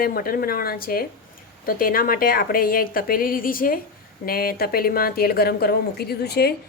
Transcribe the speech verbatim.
Mutton બનાવવાના છે તો તેના માટે આપણે અહીંયા એક તપેલી લીધી છે ને તપેલીમાં તેલ ગરમ કરવા મૂકી દીધું છે।